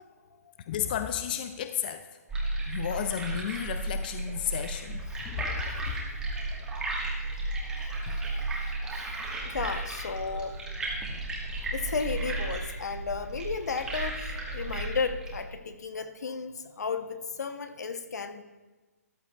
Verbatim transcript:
This conversation itself was a mini reflection session. Yeah, so it's a really was, and uh, maybe that uh, reminder that taking a things out with someone else can